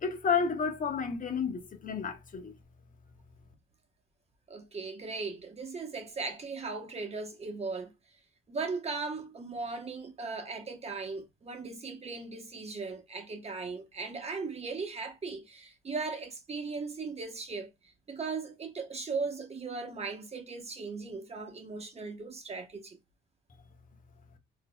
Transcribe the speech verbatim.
It felt good for maintaining discipline actually. Okay, great. This is exactly how traders evolve. One calm morning uh, at a time, one disciplined decision at a time, and I'm really happy you are experiencing this shift because it shows your mindset is changing from emotional to strategic.